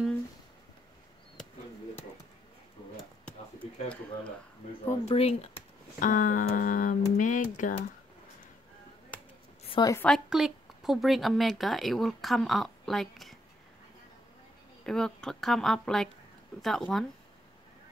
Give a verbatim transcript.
Who bring a mega? So if I click who bring a mega, it will come out like it will come up like that one.